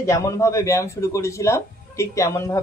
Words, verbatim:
যেমন ভাবে ব্যায়াম শুরু করেছিলাম ঠিক তেমন ভাবে